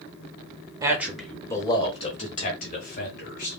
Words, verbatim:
attribute beloved of detected offenders.